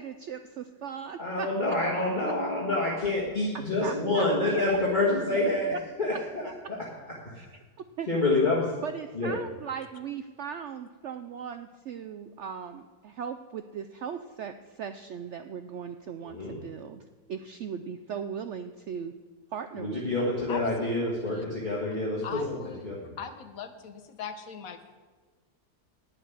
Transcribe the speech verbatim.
Chips or sauce. I don't know. I don't know. I don't know. I can't eat just one. Didn't that commercial say that? Kimberly, that was. But it yeah. sounds like we found someone to um, help with this health set session that we're going to want mm-hmm. to build. If she would be so willing to partner would with you be open to that Absolutely. idea? Let's work it together. Yeah, let's put something together. I would love to. This is actually my